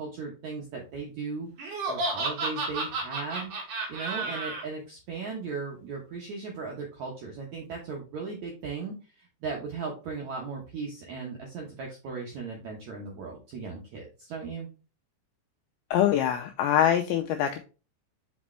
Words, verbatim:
culture things that they do or holidays they have, you know, and it, and expand your your appreciation for other cultures. I think that's a really big thing that would help bring a lot more peace and a sense of exploration and adventure in the world to young kids, don't you? Oh, yeah. I think that that could